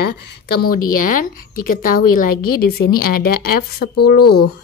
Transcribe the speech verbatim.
Kemudian diketahui lagi di sini ada F sepuluh.